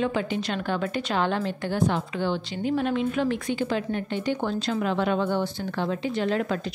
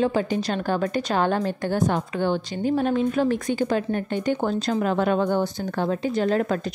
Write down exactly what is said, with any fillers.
లో పట్టించాను కాబట్టి చాలా మెత్తగా సాఫ్ట్గా వచ్చింది. మనం ఇంట్లో మిక్సీకి పట్టినట్టయితే కొంచెం రవ రవగా వస్తుంది కాబట్టి జల్లెడ పట్టి